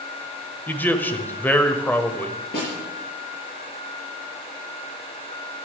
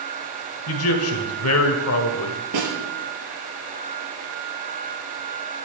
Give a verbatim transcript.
Egyptians, very probably.